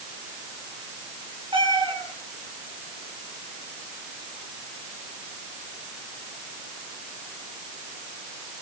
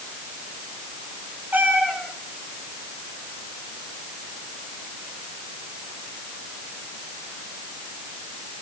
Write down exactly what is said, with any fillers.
(no speech)